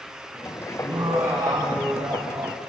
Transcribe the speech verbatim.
(no speech)